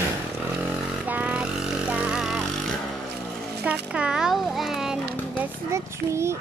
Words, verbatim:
That's the cacao, and that's the tree.